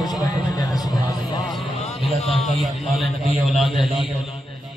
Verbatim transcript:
सुभान अल्लाह। मिलत आका मौला नबी औलाद अली